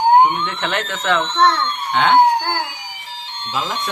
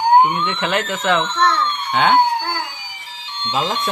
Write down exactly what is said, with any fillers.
তুমি যে খেলাইতে চাও হ্যাঁ ভালো লাগছে